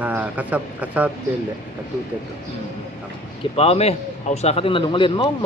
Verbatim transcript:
Ah, kasab kasab dele katutet. Hmm. Kipa me, hausa ka ting nalungalin mo.